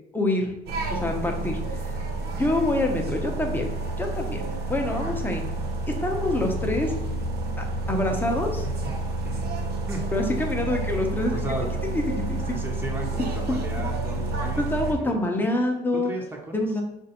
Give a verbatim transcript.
huir, o sea, partir. Yo voy al metro, yo también, yo también. Bueno, vamos ahí. Estábamos los tres abrazados, pero así caminando de que los tres... Sí, sí, sí, sí, estábamos tambaleando. No traías tacones.